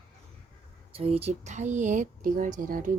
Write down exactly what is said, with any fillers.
저희 집 타이앱 리갈 제라를